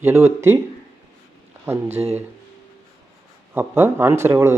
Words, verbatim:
எழுபத்தி அஞ்சு. அப்போ ஆன்சர் எவ்வளோ?